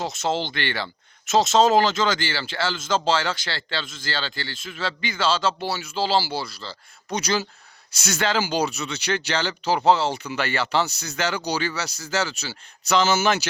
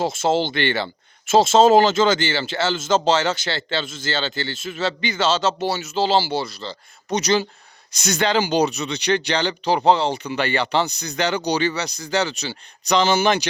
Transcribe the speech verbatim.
çox sağ ol deyirəm. Çox sağ ol, ona görə deyirəm ki, əl üzdə bayraq şəhidlər üzü ziyarət edirsiniz və bir daha da boynuzda olan borcdur. Bugün sizlərin borcudur ki, gəlib torpaq altında yatan, sizləri qoruyub və sizlər üçün canından